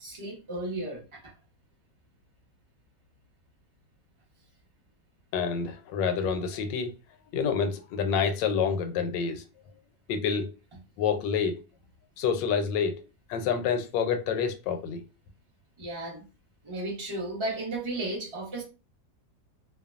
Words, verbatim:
sleep earlier. And rather on the city, you know, means the nights are longer than days. People work late, socialize late, and sometimes forget the rest properly. Yeah, maybe true. But in the village, after